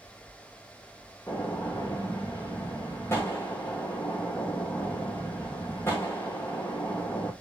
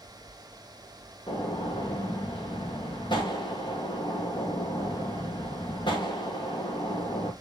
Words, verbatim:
(no speech)